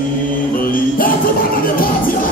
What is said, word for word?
Everybody party.